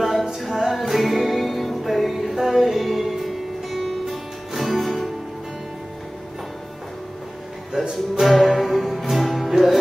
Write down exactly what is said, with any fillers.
รักเธอนี้ไปให้แต่ทำไม